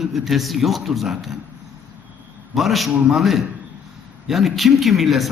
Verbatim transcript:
ötesi yoktur zaten. Barış olmalı. Yani kim kimiyle